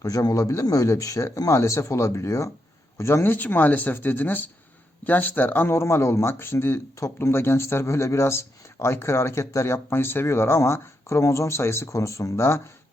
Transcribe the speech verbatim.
Hocam olabilir mi öyle bir şey? E, maalesef olabiliyor. Hocam niçin maalesef dediniz? Gençler anormal olmak. Şimdi toplumda gençler böyle biraz aykırı hareketler yapmayı seviyorlar ama kromozom sayısı konusunda